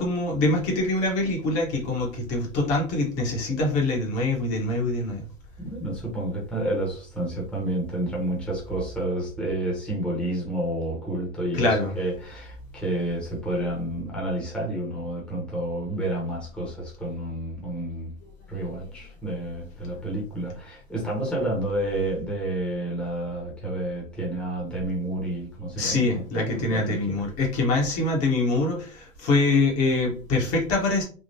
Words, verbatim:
como de más que te dio una película que como que te gustó tanto que necesitas verla de nuevo y de nuevo y de nuevo. Bueno, supongo que la sustancia también tendrá muchas cosas de simbolismo oculto y claro. eso que, que se podrían analizar y uno de pronto verá más cosas con un, un rewatch de, de la película. Estamos hablando de, de la que tiene a Demi Moore y ¿cómo se llama? Sí, la que tiene a Demi Moore. Es que más encima Demi Moore fue eh, perfecta para